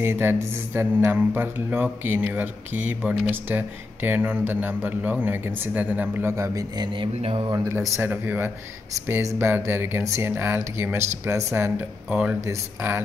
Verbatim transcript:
See that this is the number lock in your keyboard. You must uh, turn on the number lock. Now you can see that the number lock have been enabled. Now on the left side of your space bar there you can see an alt key. You must press and hold this alt